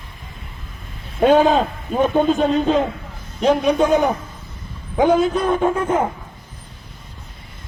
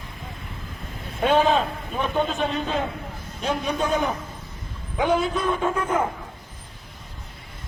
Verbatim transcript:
ಏ ಅಣ್ಣ ಇವತ್ತೊಂದು ದಿವಸ ನಿಲ್ಸಿ ಏನ್ ನಿಂತದಲ್ಲ ಎಲ್ಲ ನಿಲ್ಸಿ ಇವತ್ತೊಂದು ದಿವಸ